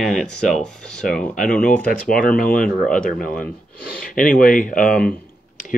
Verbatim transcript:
itself. So I don't know if that's watermelon or other melon. Anyway, um,